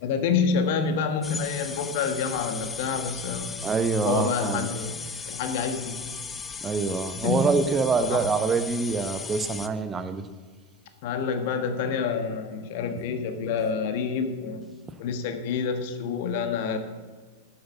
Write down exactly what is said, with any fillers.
ما تقدمش شبابي بقى، ممكن اي نروح بقى الجامعه ولا بتاع، بس ايوه هو بقى الحاج الحاج عايز ايوه هو رايه كده بقى، العربيه دي كويسه معاه يعني، عجبته. قال لك بقى ده تانية مش عارف ايه، شكلها غريب ولسه جديدة في السوق، لا انا